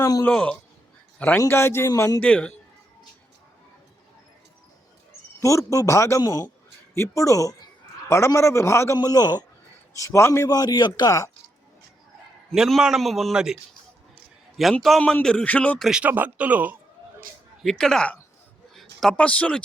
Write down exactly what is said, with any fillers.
లో రంగాజీ మందిర్ తూర్పు భాగము ఇప్పుడు పడమర విభాగములో స్వామివారి యొక్క నిర్మాణము ఉన్నది. ఎంతోమంది ఋషులు కృష్ణ భక్తులు ఇక్కడ తపస్సులు